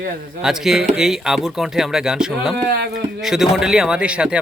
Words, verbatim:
আজকে এই আবুর কণ্ঠে আমরা গান শুনলাম। শুধু মণ্ডলী আমাদের সাথে